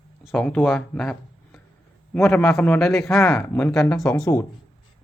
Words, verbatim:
สองตัวนะครับงวดถัดมาคำนวณได้เลขห้าเหมือนกันทั้งสองสูตร